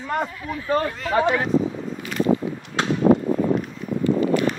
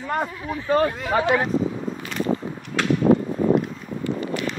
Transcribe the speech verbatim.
Más puntos.